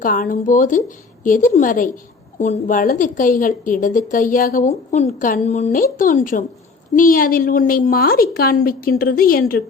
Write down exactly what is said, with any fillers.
காணும்போது எதிர்மறை. உன் வலது கைகள் இடது கையாகவும் உன் கண் முன்னே தோன்றும். நீ அதில் உன்னை மாறி காண்பிக்கின்றது என்று